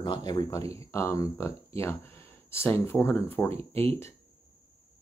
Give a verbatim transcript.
not everybody, um, but yeah, saying four hundred forty-eight